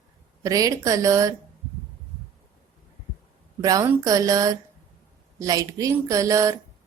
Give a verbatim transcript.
red color, brown color, light green color,